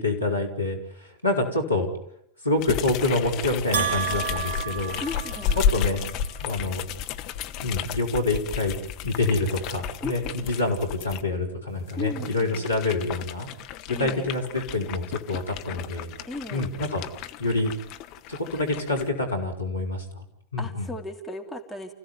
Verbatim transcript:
ていただいて、なんかちょっとすごく遠くの目標みたいな感じだったんですけど、もっとね、あの、うん、横で一回見てみるとか、ね、ビザのことちゃんとやるとか、なんかね、いろいろ調べるとか、具体的なステップにもちょっと分かったので、うん、なんかよりちょこっとだけ近づけたかなと思いました。うんあ、うんそうですか。よかったです。